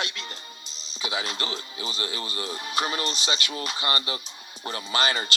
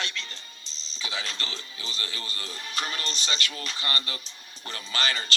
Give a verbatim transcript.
How you beat that? Because I didn't do it. It was a it was a criminal sexual conduct with a minor.